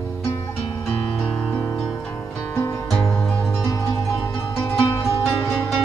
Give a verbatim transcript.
(no speech)